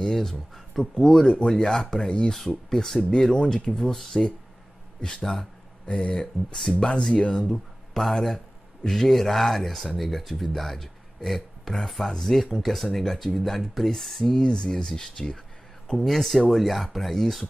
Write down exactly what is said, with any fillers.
mesmo. Procure olhar para isso, perceber onde que você está é, se baseando para gerar essa negatividade, é para fazer com que essa negatividade precise existir. Comece a olhar para isso